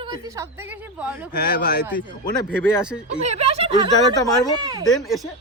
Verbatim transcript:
সব থেকে বেশি বড় লোক। হ্যাঁ ভাই তুই ওনা ভেবে আসে এই ডায়লগটা মারবো দেন এসে